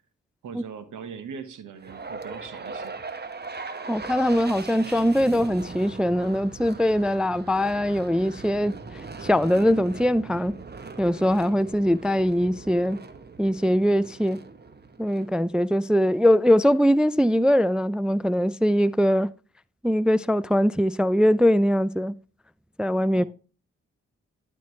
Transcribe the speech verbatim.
或者表演乐器的人会比较少一些。我看他们好像装备都很齐全的，都自备的喇叭呀，有一些小的那种键盘，有时候还会自己带一些一些乐器，所以感觉就是有有时候不一定是一个人啊，他们可能是一个一个小团体、小乐队那样子，在外面。